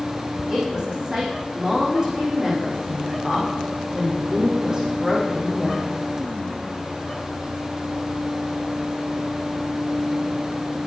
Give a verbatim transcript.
It was a sight long to be remembered, Peter thought, when the moon was broken in the morning.